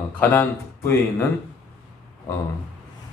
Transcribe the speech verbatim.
가난 북부에 있는 어,